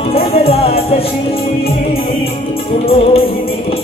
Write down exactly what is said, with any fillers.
जगरातशी